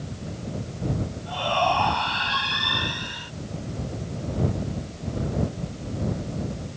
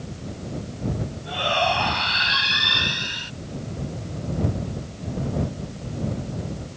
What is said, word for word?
(no speech)